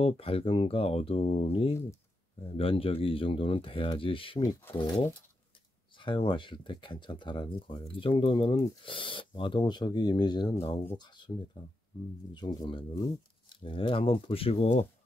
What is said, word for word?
밝음과 어두움이 면적이 이 정도는 돼야지 힘있고 사용하실 때 괜찮다라는 거예요. 이 정도면은 마동석이 이미지는 나온 것 같습니다. 음, 이 정도면은 네, 한번 보시고